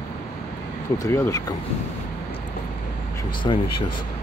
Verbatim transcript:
Тут рядышком. В общем, Саня сейчас